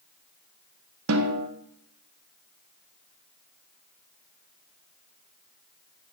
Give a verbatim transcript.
(no speech)